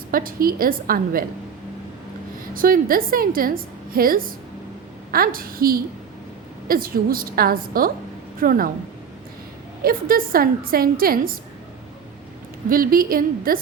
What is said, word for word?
but he is unwell. So in this sentence, his and he is used as a pronoun. If this sentence will be in this